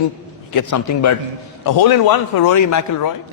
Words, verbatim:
get something, but a hole in one for Rory McIlroy.